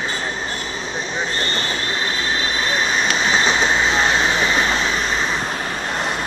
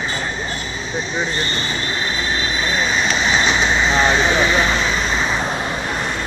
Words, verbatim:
(no speech)